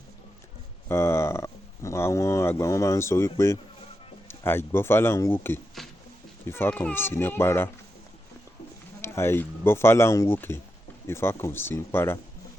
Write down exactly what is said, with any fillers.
àwọn àgbà wọn máa ń sọ wípé àìgbọ́fá là ń wòkè, Ifá kan ò sí ní párá. àìgbọ́fá là ń wòkè, Ifá kan ò sí ní párá.